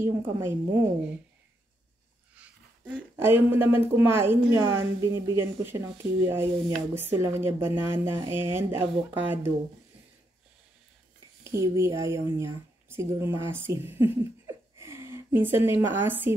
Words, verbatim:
yung kamay mo. Ayaw mo naman kumain yan. Binibigyan ko siya ng kiwi. Ayaw niya. Gusto lang niya banana and avocado. Kiwi ayaw niya. Siguro maasim. Minsan may maasim.